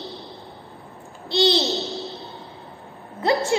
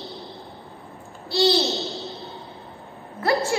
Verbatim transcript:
E. Good.